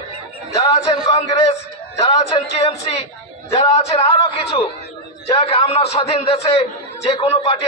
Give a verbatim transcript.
যারা আছেন কংগ্রেস, যারা আছেন টিএমসি, যারা আছেন আরো কিছু, যাক আমরা স্বাধীন দেশে যে কোনো পার্টি